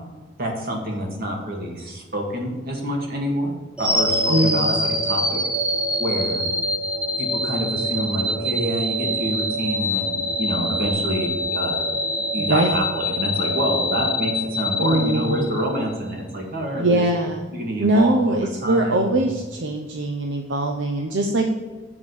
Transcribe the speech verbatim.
that's something that's not really spoken as much anymore, uh, or spoken about as like a topic where people kind of assume like, okay, yeah, you get through your routine and then, you know, eventually uh, you die happily. And it's like, whoa, that makes it sound boring. You know, where's the romance in it? It's like, no, no, there's, Yeah. you're gonna evolve No, over it's we're time. always changing and evolving and just like